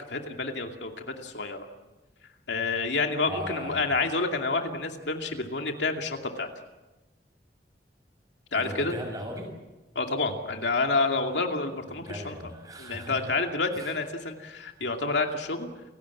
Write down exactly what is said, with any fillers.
الكافيهات البلدي او أو الكافيهات الصغيره. آه، يعني بقى ممكن انا عايز اقول لك انا واحد من الناس بمشي بالبني بتاعي في الشنطه بتاعتي، انت عارف كده؟ الذهب العربي. اه طبعا، انا انا أنا والله البرطمان في جامد. الشنطه. انت أنت عارف دلوقتي ان انا اساسا يعتبر قاعد في الشغل،